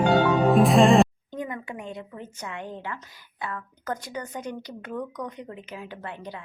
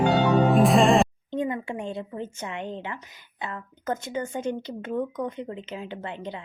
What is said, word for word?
ഇനി നമുക്ക് നേരെ പോയി ചായ ഇടാം. കുറച്ച് ദിവസമായിട്ട് എനിക്ക് ബ്രൂ കോഫി കുടിക്കാനായിട്ട് ഭയങ്കര